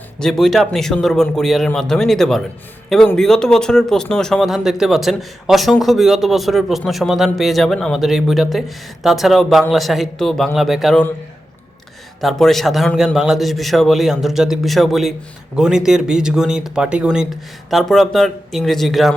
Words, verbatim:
যে বইটা আপনি সুন্দরবন কুরিয়ারের মাধ্যমে নিতে পারবেন। এবং বিগত বছরের প্রশ্ন সমাধান দেখতে পাচ্ছেন, অসংখ্য বিগত বছরের প্রশ্ন সমাধান পেয়ে যাবেন আমাদের এই বইটাতে। তাছাড়াও বাংলা সাহিত্য, বাংলা ব্যাকরণ, তারপরে সাধারণ জ্ঞান, বাংলাদেশ বিষয়াবলী, আন্তর্জাতিক বিষয়াবলী, গণিতের বীজগণিত, পাটিগণিত, তারপর আপনার ইংরেজি গ্রামার,